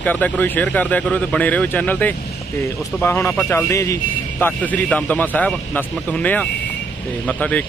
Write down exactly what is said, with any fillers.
करदा करो, शेयर करदा करो ते बने रहो चैनल ते। ते उस तो बाद हुण आपां चलदे हां जी तख्त श्री दमदमा साहिब नसमक हुन्ने आ ते मत्था टेक